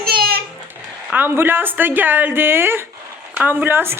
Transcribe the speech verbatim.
Ambulans da geldi. Ambulans